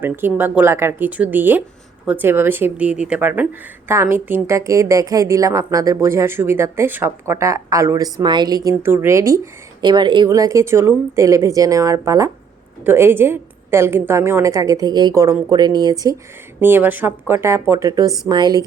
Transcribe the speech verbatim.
কিংবা গোলাকার কিছু দিয়ে হচ্ছে এভাবে শেপ দিয়ে দিতে পারবেন। তা আমি তিনটাকে দেখাই দিলাম আপনাদের বোঝার সুবিধার্থে। সবকটা আলুর স্মাইলি কিন্তু রেডি। এবার এগুলাকে চলুন তেলে ভেজে নেওয়ার পালা। তো এই যে তেল কিন্তু আমি অনেক আগে থেকেই গরম করে নিয়েছি, নিয়ে এবার সবকটা পটেটো স্মাইলি